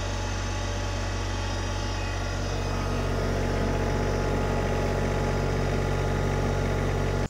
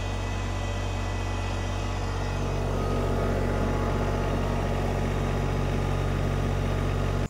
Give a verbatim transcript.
(no speech)